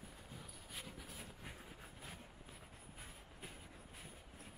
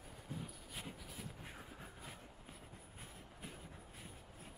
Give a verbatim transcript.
(no speech)